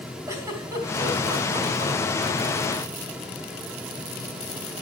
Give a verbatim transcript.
(no speech)